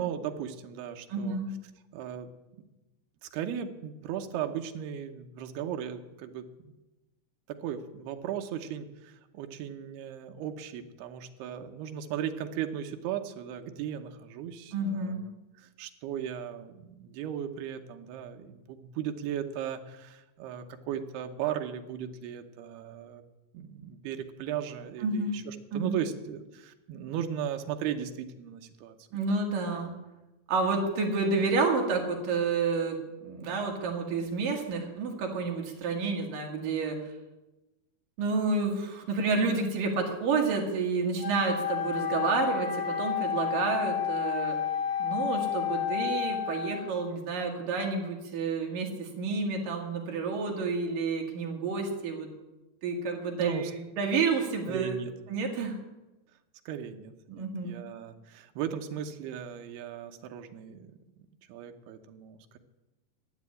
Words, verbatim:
Ну, допустим, да, что, Мгм. э, скорее, м, просто обычный разговор. Я как бы такой вопрос очень очень, э, общий, потому что нужно смотреть конкретную ситуацию, да, где я нахожусь, э, Мгм. что я делаю при этом, да, и бу будет ли это, э, какой-то бар или будет ли это, м, берег пляжа или Мгм. еще что-то. Ну, то Мгм. есть, э, нужно смотреть действительно на ситуацию. Ну да. А вот ты бы доверял вот так вот, э, да, вот кому-то из местных, ну, в какой-нибудь стране, не знаю, где, ну, например, люди к тебе подходят и начинают с тобой разговаривать, и потом предлагают, э, ну, чтобы ты поехал, не знаю, куда-нибудь, э, вместе с ними там на природу или к ним в гости. Вот ты как бы Ну, дови доверился скорее бы, нет. нет? Скорее нет, нет. Мгм. Я в этом смысле я осторожный человек, поэтому ска